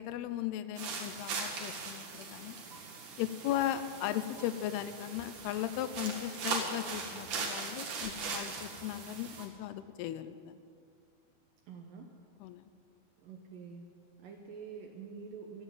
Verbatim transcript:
ఇతరుల ముందు ఏదైనా కొంచెం అల్లరి చేస్తున్నప్పుడు కానీ, ఎక్కువ అరిసి చెప్పేదానికన్నా కళ్ళతో కొంచెం స్ట్రెయిట్‌గా చూసినప్పుడు వాళ్ళు కొంచెం వాళ్ళు చేస్తున్న అల్లరిని కొంచెం అదుపు చేయగలుగుతారు. ఆహా! అవునండి. ఓకే. అయితే మీరు మీ